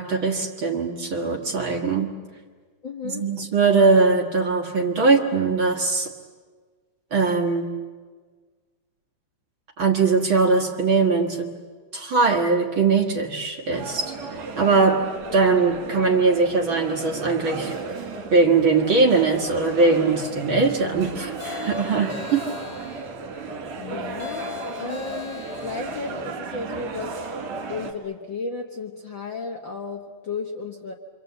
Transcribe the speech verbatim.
Charakteristin zu zeigen. Mhm. Es würde darauf hindeuten, dass ähm, antisoziales Benehmen zum Teil genetisch ist. Aber dann kann man nie sicher sein, dass es eigentlich wegen den Genen ist oder wegen den Eltern. Gleichzeitig ist es ja so, dass unsere Gene zum Teil auch durch unsere